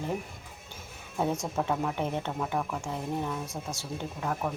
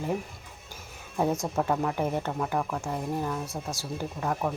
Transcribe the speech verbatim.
ಹಾಗೆ ಸ್ವಲ್ಪ ಟೊಮಾಟೊ ಇದೆ, ಟೊಮಾಟೊ ಹಾಕೋತಾ ಇದ್ದೀನಿ. ನಾನು ಸ್ವಲ್ಪ ಶುಂಠಿ ಕೂಡ ಹಾಕೊಂಡು